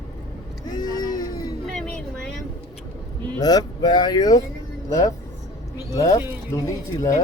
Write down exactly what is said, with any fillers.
แม่มีอีกไหมอ่ะ Love where are you Love Love ดูนี่สิ Love